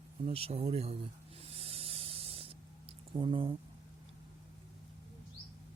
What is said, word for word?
কোনো শহরে হবে, কোনো